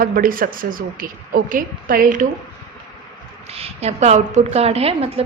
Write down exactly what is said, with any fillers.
बहुत बड़ी सक्सेस होगी। ओके, फाइल टू, ये आपका आउटपुट कार्ड है, मतलब